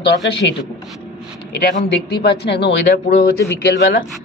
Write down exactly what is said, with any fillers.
দরকার সেইটুকু। এটা এখন দেখতেই পাচ্ছেন একদম ওয়েদার পুরো হচ্ছে বিকেলবেলা।